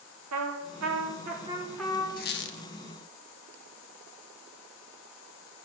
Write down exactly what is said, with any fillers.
(no speech)